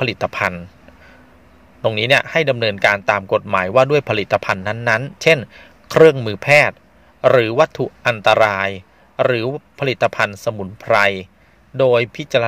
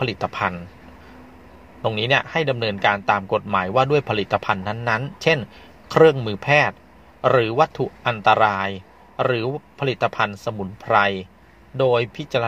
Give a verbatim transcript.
ผลิตภัณฑ์ตรงนี้เนี่ยให้ดำเนินการตามกฎหมายว่าด้วยผลิตภัณฑ์นั้นๆเช่นเครื่องมือแพทย์หรือวัตถุอันตรายหรือผลิตภัณฑ์สมุนไพรโดยพิจาร